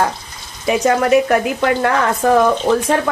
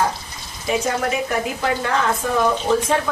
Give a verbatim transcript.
त्याच्यामध्ये कधी पण ना असं ओलसर